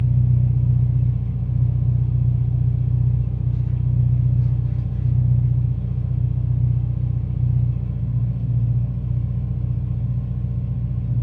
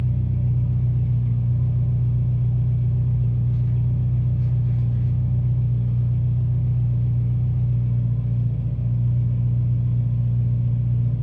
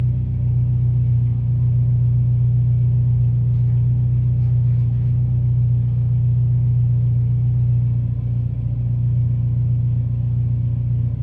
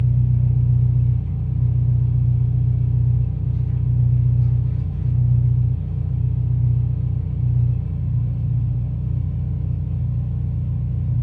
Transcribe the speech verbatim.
(no speech)